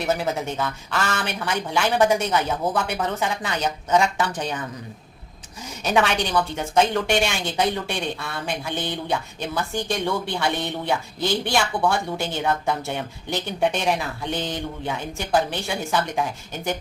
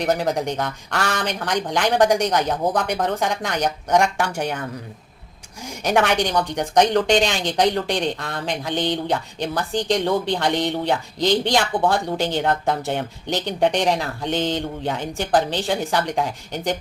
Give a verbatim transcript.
Favour में बदल देगा। आमीन, हमारी भलाई में बदल देगा। यहोवा पे भरोसा रखना, रखता हम Jayam in the mighty name of Jesus. कई लुटेरे आएंगे, कई लुटेरे, आमीन, हालेलुया। ये मसीह के लोग भी, हालेलुया, ये भी आपको बहुत लूटेंगे, रक्तम जयम। लेकिन डटे रहना, हालेलुया। इनसे परमेश्वर हिसाब लेता है, इनसे